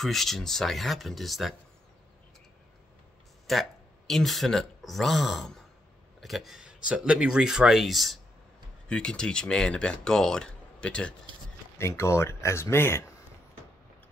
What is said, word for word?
Christians say happened is that that infinite Ram. Okay, so let me rephrase who can teach man about God better than God as man.